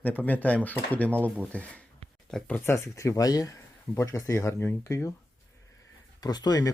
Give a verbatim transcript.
Не пам'ятаємо, що куди мало бути. Так, процесик триває, бочка стає гарненькою. Простою